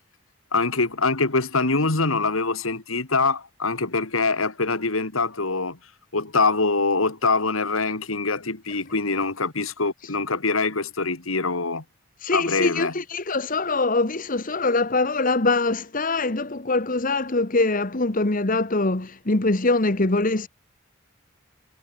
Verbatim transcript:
Anche, anche questa news non l'avevo sentita, anche perché è appena diventato ottavo, ottavo nel ranking A T P, quindi non capisco, non capirei questo ritiro Sì, a sì, io breve. ti dico solo, ho visto solo la parola basta e dopo qualcos'altro che appunto mi ha dato l'impressione che volesse